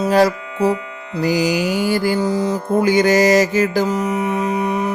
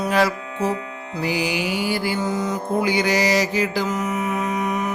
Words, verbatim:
ഞങ്ങൾക്കു നീരിൻ കുളിരേകിടും.